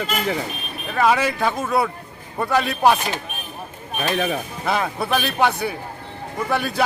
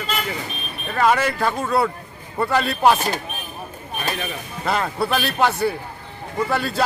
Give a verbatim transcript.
এটা আড়াই ঠাকুর রোড, কোতালি পাশে। হ্যাঁ, কোতালি পাশে, কোতালি